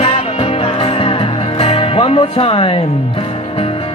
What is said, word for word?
One more time.